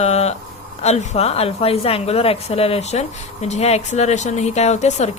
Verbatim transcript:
alpha alpha is angular acceleration, म्हणजे ह्या acceleration ही काय होते, सर्क्युलर